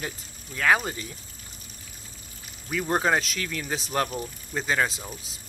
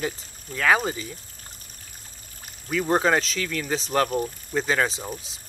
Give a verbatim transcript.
reality, we work on achieving this level within ourselves.